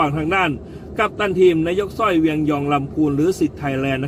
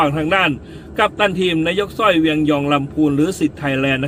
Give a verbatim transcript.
ทางด้านกัปตันทีมนายกสร้อยเวียงยองลำพูนหรือสิทธิ์ไทยแลนด์